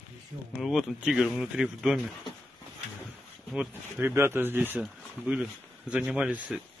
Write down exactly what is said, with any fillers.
Ну вот он, тигр внутри в доме. Вот ребята здесь были, занимались